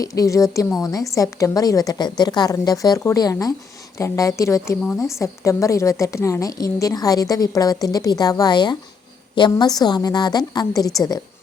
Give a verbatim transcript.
ഇരുപത്തി മൂന്ന് സെപ്റ്റംബർ ഇരുപത്തെട്ട്. ഇതൊരു കറണ്ട് അഫെയർ കൂടിയാണ്. രണ്ടായിരത്തി ഇരുപത്തി മൂന്ന് സെപ്റ്റംബർ ഇരുപത്തെട്ടിനാണ് ഇന്ത്യൻ ഹരിത വിപ്ലവത്തിൻ്റെ പിതാവായ എം എസ് സ്വാമിനാഥൻ അന്തരിച്ചത്.